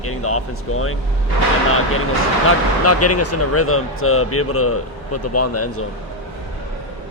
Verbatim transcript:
getting the offense going and not getting us not, not getting us in a rhythm to be able to put the ball in the end zone.